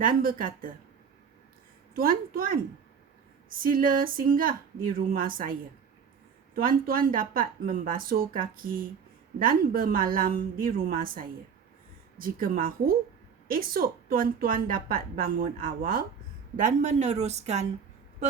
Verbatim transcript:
dan berkata, "Tuan-tuan, sila singgah di rumah saya. Tuan-tuan dapat membasuh kaki dan bermalam di rumah saya. Jika mahu, esok tuan-tuan dapat bangun awal dan meneruskan